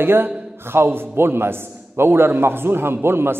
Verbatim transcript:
xavf bo'lmas va ular mahzun ham bo'lmas.